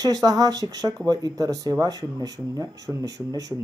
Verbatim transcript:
विशेषतः शिक्षक व इतर सेवा शून्य शून्य शून्य शून्य शून्य